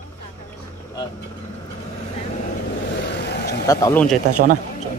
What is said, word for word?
chúng ta tạo luôn cho ta cho nó